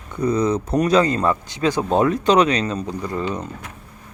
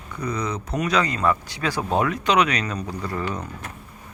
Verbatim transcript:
그 봉장이 막 집에서 멀리 떨어져 있는 분들은